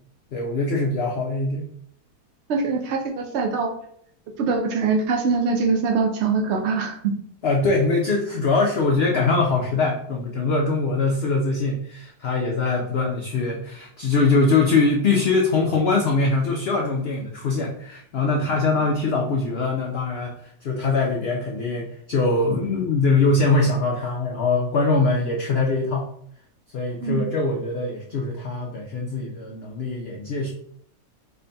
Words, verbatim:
对，我觉得这是比较好的一点。但是他这个赛道，不得不承认，他现在在这个赛道强的可怕。呃，对，没，这主要是我觉得赶上了好时代，我们整个中国的四个自信，它也在不断的去，就就就就必须从宏观层面上就需要这种电影的出现，然后呢，它相当于提早布局了，那当然就它在里边肯定就嗯这个优先会想到它，然后观众们也吃它这一套，所以这个嗯，这我觉得也就是他本身自己的能力眼界